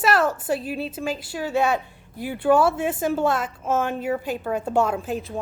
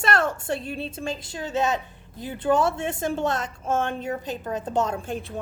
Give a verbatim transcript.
out, so you need to make sure that you draw this in black on your paper at the bottom, page one.